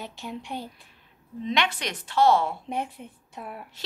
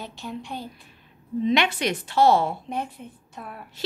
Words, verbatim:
I can paint. Max is tall. Max is tall.